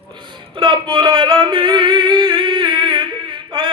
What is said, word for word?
রব্বুল আলামিন